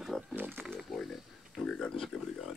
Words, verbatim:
Fratelli, voine, no che cade che brigate.